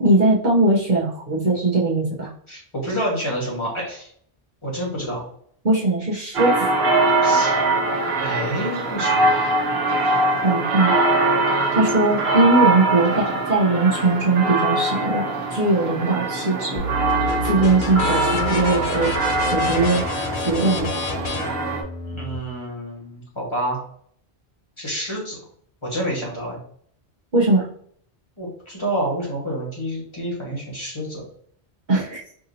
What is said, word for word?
你在帮我选猴子，是这个意思吧？我不知道你选的什么，哎，我真不知道。我选的是狮子。哎，为什么？嗯嗯，他说因人果敢，在人群中比较闪亮，具有领导气质，自尊心和强，因为说有独立主动的。嗯，好吧，是狮子，我真没想到哎。为什么？我不知道为什么会有人第一第一反应选狮子。